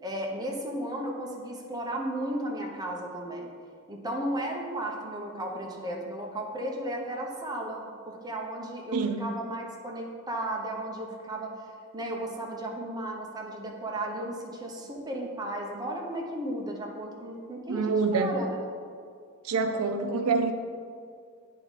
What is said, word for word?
É, nesse um ano eu consegui explorar muito a minha casa também. Então não era o quarto meu local predileto, meu local predileto era a sala, porque é onde eu ficava Sim. mais conectada, é onde eu ficava, né, eu gostava de arrumar, gostava de decorar ali, eu me sentia super em paz. Então olha como é que muda de acordo com, com quem a gente Muda mora. de acordo com o que a gente